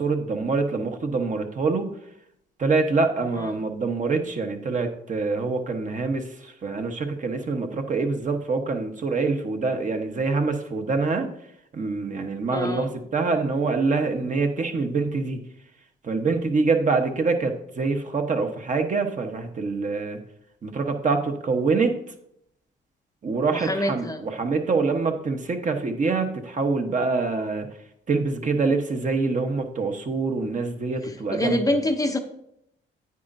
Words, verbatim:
الصورة اتدمرت، لما اخته دمرتها له طلعت لا ما ما اتدمرتش، يعني طلعت آه، هو كان هامس، فانا مش فاكر كان اسم المطرقه ايه بالظبط، فهو كان سور قايل في ودان، يعني زي همس في ودانها. أمم، يعني المعنى اللفظي اه. بتاعها ان هو قال لها ان هي تحمي البنت دي. فالبنت دي جت بعد كده كانت زي في خطر او في حاجه، فراحت ال- المطرقه بتاعته اتكونت وراحت حم... وحمتها. وحمتها، ولما بتمسكها في ايديها بتتحول بقى تلبس كده لبس زي اللي هم بتوع سور والناس ديت، وبتبقى وكانت جامده. البنت دي